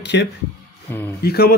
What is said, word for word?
Kep. Hmm. Yıkama